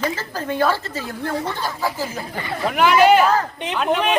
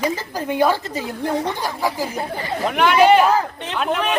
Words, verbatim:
எந்த பெருமை யாருக்கு தெரியும்? உங்களுக்கு தெரியும். சொன்னாலே